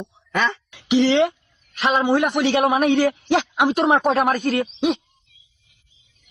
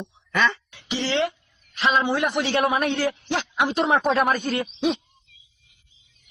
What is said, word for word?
হ্যাঁ কি রে শালার মহিলা চলে গেল মানে রে আমি তোর মার কয়টা মারিছি রে